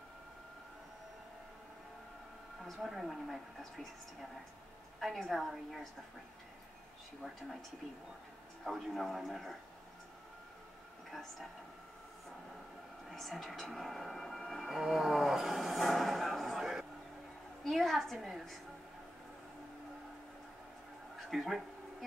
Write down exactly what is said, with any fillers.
I was wondering when you might put those pieces together. I knew Valerie years before you did. She worked in my T B ward. How would you know when I met her? Because, Stefan, I sent her to you. Oh. You have to move. Excuse me?